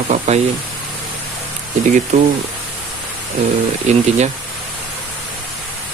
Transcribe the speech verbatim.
apa-apain. Jadi gitu e, intinya